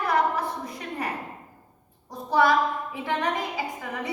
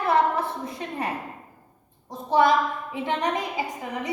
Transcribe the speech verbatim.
आपका सोल्यूशन है उसको आप इंटरनली एक्सटर्नली